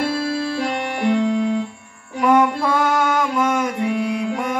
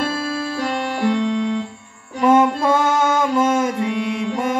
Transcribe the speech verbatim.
ma pa ma di ma